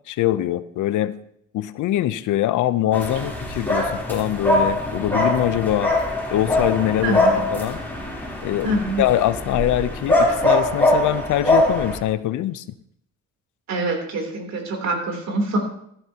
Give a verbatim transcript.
Şey oluyor, böyle ufkun genişliyor ya. "A, muazzam bir fikir." diyorsun falan böyle. "Olabilir mi acaba? E, olsaydı neler olurdu?" falan. Eee, Hı hı. ya, aslında ayrı ayrı keyif. İkisi arasında mesela ben bir tercih yapamıyorum. Sen yapabilir misin? Evet, kesinlikle çok haklısın.